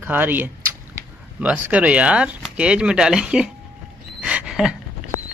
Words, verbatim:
खा रही है। बस करो यार, केज में डालेंगे।